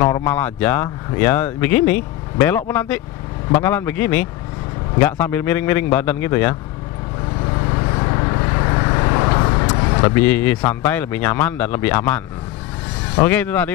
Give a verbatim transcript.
normal aja ya begini, belok pun nanti bakalan begini, nggak sambil miring-miring badan gitu ya. Lebih santai, lebih nyaman dan lebih aman. Oke, itu tadi